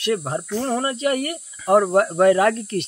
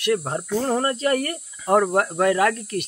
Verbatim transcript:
से भरपूर होना चाहिए और वैराग्य की